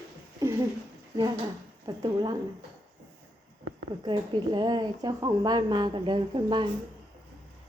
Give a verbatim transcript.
เนี่ยค่ะประตูหลังไม่เคยปิดเลยเจ้าของบ้านมาก็เดินขึ้นบ้าน